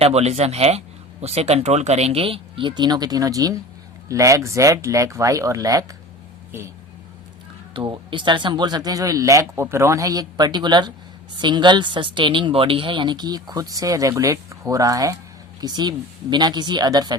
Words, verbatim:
Metabolism है उसे control करेंगे ये तीनों के तीनों gene, lag Z, lag Y और लैग ए। तो इस तरह से हम बोल सकते हैं जो लैग ओपेरॉन है ये एक पर्टिकुलर सिंगल सस्टेनिंग बॉडी है, यानी कि खुद से रेगुलेट हो रहा है किसी बिना किसी अदर फैक्टर